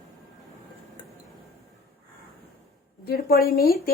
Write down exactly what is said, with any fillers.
दीड पळी मी